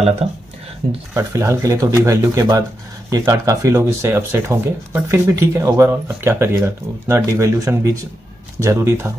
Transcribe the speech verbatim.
वाला था, बट फिलहाल के लिए तो डी वैल्यू के बाद ये कार्ड काफ़ी लोग इससे अपसेट होंगे, बट फिर भी ठीक है ओवरऑल। अब क्या करिएगा, तो उतना डिवैल्यूशन भी जरूरी था।